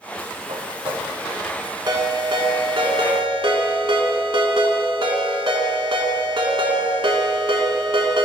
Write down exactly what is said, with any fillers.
(no speech)